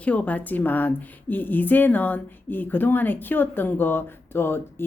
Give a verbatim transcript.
키워봤지만 이 이제는 이 그동안에 키웠던 거 또 이